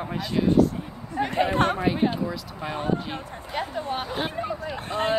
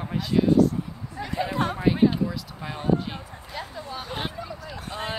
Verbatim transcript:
My shoes, but I wore my course to biology. Uh,